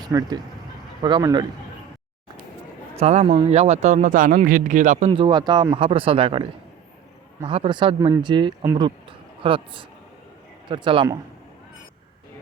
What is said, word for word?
मिळते बघा मंडळी. चला मग या वातावरणाचा आनंद घेत घेत आपण जाऊ आता महाप्रसादाकडे. महाप्रसाद म्हणजे अमृत खरंच. तर चला मग.